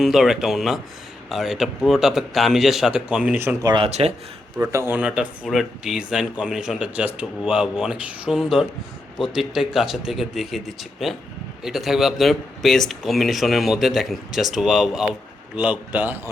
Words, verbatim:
সুন্দর একটা ওড়না, আর এটা পুরোটা আপনার কামিজের সাথে কম্বিনেশন করা আছে। পুরোটা ওড়নাটার ফুলের ডিজাইন কম্বিনেশনটা জাস্ট ওয়াও, অনেক সুন্দর। প্রত্যেকটাই কাছে থেকে দেখিয়ে দিচ্ছি। এটা থাকবে আপনার পেস্ট কম্বিনেশনের মধ্যে, দেখেন জাস্ট ওয়াও, আউটলুকটা